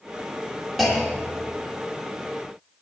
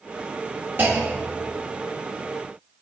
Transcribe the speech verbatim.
(no speech)